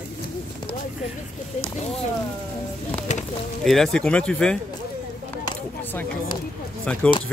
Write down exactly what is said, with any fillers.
Et là, c'est combien tu fais? cinq euros. cinq euros, tu fais